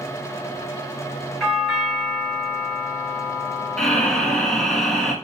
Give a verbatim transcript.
(no speech)